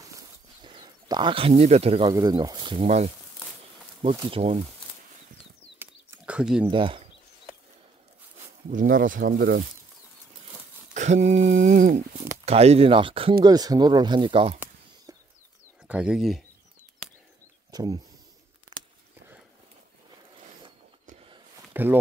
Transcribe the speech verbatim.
딱 한 입에 들어가거든요. 정말 먹기 좋은 크기인데, 우리나라 사람들은 큰 과일이나 큰 걸 선호를 하니까 가격이 좀 별로